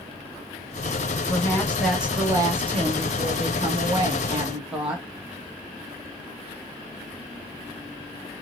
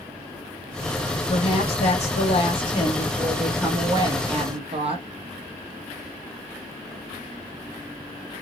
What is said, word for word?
Perhaps that's the last hymn before they come away, Abby thought.